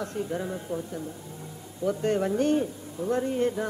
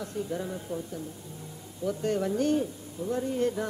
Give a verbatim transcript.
घर में पहुचंदा उते वञी वरी हेॾां